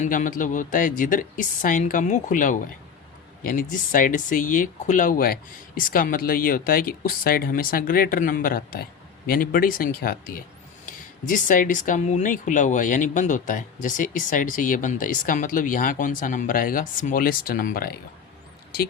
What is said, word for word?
का मतलब होता है जिधर इस साइन का मुंह खुला हुआ है, यानी जिस साइड से ये खुला हुआ है, इसका मतलब ये होता है कि उस साइड हमेशा ग्रेटर नंबर आता है, यानी बड़ी संख्या आती है। जिस साइड इसका मुंह नहीं खुला हुआ है यानी बंद होता है, जैसे इस साइड से ये बंद है, इसका मतलब यहाँ कौन सा नंबर आएगा, स्मॉलेस्ट नंबर आएगा। ठीक,